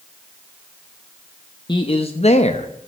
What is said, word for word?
He is there.